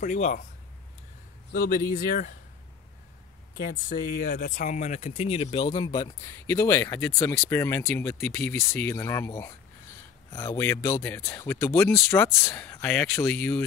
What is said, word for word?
pretty well. A little bit easier. Can't say uh, that's how I'm going to continue to build them, but either way, I did some experimenting with the P V C and the normal uh, way of building it. With the wooden struts, I actually used